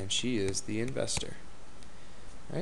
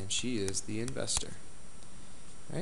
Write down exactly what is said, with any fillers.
and she is the investor.